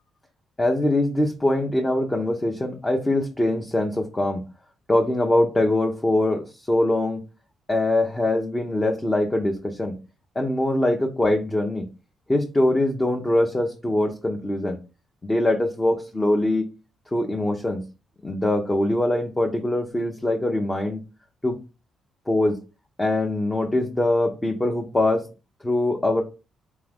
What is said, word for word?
As we reach this point in our conversation, I feel strange sense of calm. Talking about Tagore for so long uh, has been less like a discussion and more like a quiet journey. His stories don't rush us towards conclusion. They let us walk slowly through emotions. The Kabuliwala in particular feels like a remind to pause and notice the people who pass through our